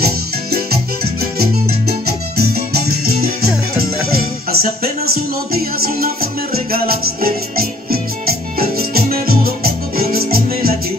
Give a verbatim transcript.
Hace apenas unos días una flor me regalaste. El tostón me duró poco, pues después me la quité.